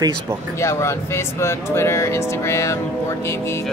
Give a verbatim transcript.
Facebook. Yeah, we're on Facebook, Twitter, Instagram, Board Game Geek.